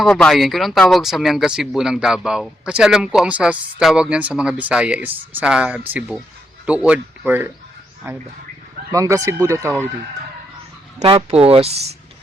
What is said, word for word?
Kababayan, kung ang tawag sa Mianga Cebu ng Davao, kasi alam ko ang sa tawag niyan sa mga Bisaya is sa Cebu, tuod or ano ba? Mianga Cebu daw tawag dito. Tapos